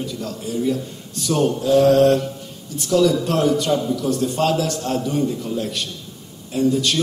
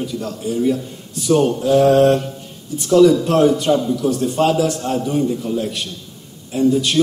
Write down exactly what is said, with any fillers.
to that area. So uh, it's called a parent trap because the fathers are doing the collection and the children